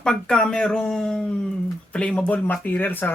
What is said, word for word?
Pagka merong flammable material sa